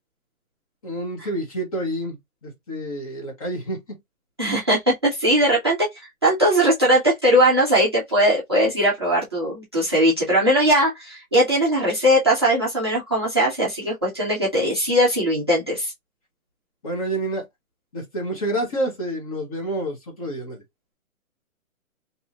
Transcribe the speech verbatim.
Un cevichito ahí, este, en la calle. Sí, de repente, tantos restaurantes peruanos, ahí te puede, puedes ir a probar tu, tu ceviche, pero al menos ya, ya tienes la receta, sabes más o menos cómo se hace, así que es cuestión de que te decidas y lo intentes. Bueno, Janina, este, muchas gracias. Eh, nos vemos otro día, Mary.